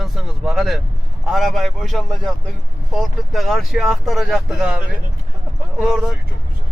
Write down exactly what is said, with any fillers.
Bak hele arabayı boşaltacaktık, forkliftle karşıya aktaracaktık abi. Orada